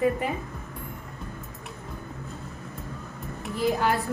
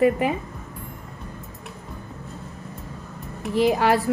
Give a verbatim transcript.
देते हैं। ये आज